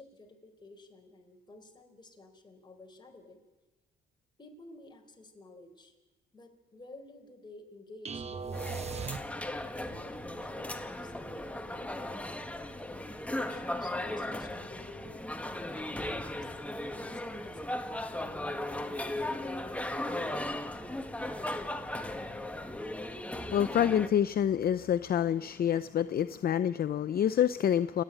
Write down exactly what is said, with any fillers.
gratification and constant distraction overshadow it, people may access knowledge, but rarely do they engage in it. Not going anywhere. I'm just going to be lazy. I'm just going to do stuff that I don't normally do. Well, fragmentation is a challenge, yes, but it's manageable. Users can employ